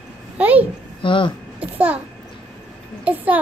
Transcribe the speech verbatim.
Hey. Ah. It's a. It's a.